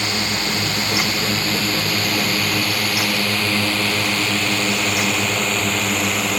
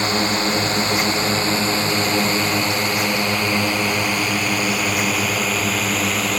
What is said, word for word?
(no speech)